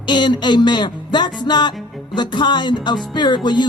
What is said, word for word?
in a mayor. That's not the kind of spirit we use.